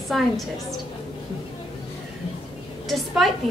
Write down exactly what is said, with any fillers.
Scientist. Despite these